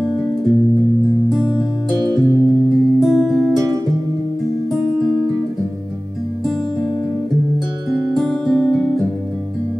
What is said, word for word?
(no speech)